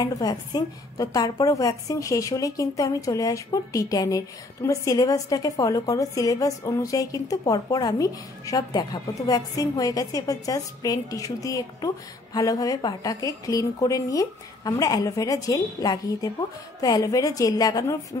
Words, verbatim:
And waxing. তো তারপরে waxing শেষ হলেই কিন্তু আমি চলে আসবো ডিট্যানের। তোমরা সিলেবাসটাকে ফলো করো, সিলেবাস অনুযায়ী কিন্তু পরপর আমি সব দেখাবো। তো ওয়্যাক্সিং হয়ে গেছে, এবার জাস্ট প্লেন টিস্যু দিয়ে একটু ভালোভাবে পাটাকে ক্লিন করে নিয়ে আমরা অ্যালোভেরা জেল লাগিয়ে দেব। তো অ্যালোভেরা জেল লাগানোর